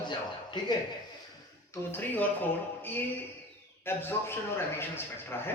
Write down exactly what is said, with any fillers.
जावा, ठीक है। तो थ्री और फोर ये एब्जॉर्प्शन और एमिशन स्पेक्ट्रा है।